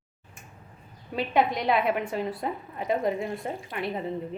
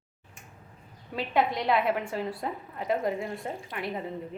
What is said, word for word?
मीठ टाकलेलं आहे आपण चवीनुसार. आता गरजेनुसार पाणी घालून देऊया.